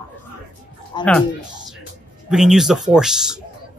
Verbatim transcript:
And huh. we can use the force.